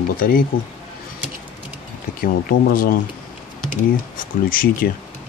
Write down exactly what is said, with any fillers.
батарейку таким вот образом и включите